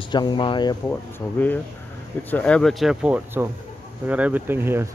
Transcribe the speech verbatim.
Chiang Mai airport. So we it's an average airport, so we got everything here. So